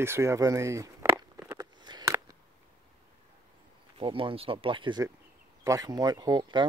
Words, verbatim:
In case we have any, what mine's not black, is it black and white hawk down?